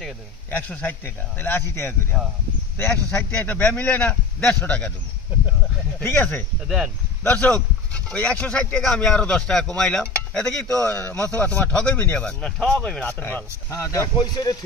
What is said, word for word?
টাকা দেবেন একশো ষাট টাকা তাহলে আশি টাকা করে তো একশো ষাট টাকা একটা ব্যয় মিলে না দেড়শো টাকা দেবো ঠিক আছে দেন দর্শক ওই একশো ষাট টাকা আমি আরো দশ টাকা কমাইলাম এতে কি তো মোস্তফা তোমার ঠকাইবি নি আবার না ঠকাইবি না